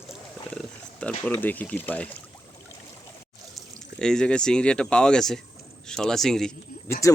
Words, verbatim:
তারপরে দেখি কি পায়। এই জায়গায় চিংড়ি একটা পাওয়া গেছে, শলা চিংড়ি ভিতরে